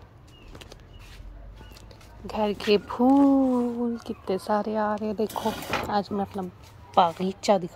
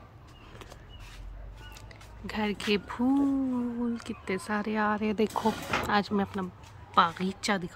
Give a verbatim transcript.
घर के फूल कितने सारे आ रहे हैं। देखो आज मैं अपना बागीचा दिखा